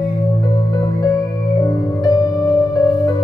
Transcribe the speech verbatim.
(no speech)